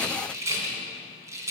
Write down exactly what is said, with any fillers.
(no speech)